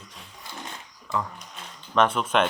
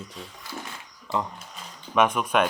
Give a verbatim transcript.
อ๋อมาสุกใส่